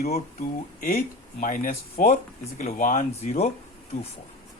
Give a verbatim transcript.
zero two eight minus four is equal to one zero two four.